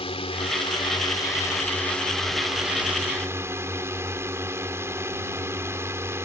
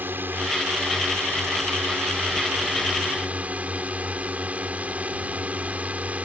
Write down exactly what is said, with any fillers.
(no speech)